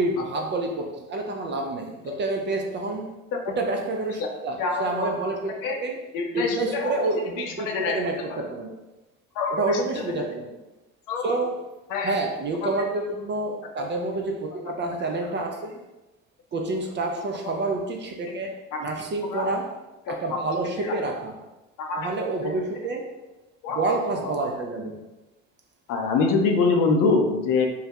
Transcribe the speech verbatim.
হাত বলি করতেছে, তাহলে তো আমার লাভ নেই। যত আমি পেস তখন একটা ব্যাটসম্যানের সত্তা সে আমাকে বলে রিপ্লেস করে বিশ মিনিটে জেনারেট করতে পারবে, ওটা অসুবিধা সুবিধা নেই। সো হ্যাঁ, নিউ কামারদের জন্য তাদের মধ্যে যে প্রতিভাটা ট্যালেন্টটা আছে, কোচিং স্টাফ সহ সবার উচিত সেটাকে নার্সিং করা, একটা ভালো শেপে রাখা, তাহলে ও ভবিষ্যতে ওয়ার্ল্ড ক্লাস বলার হয়ে যাবে। আর আমি যদি বলি বন্ধু যে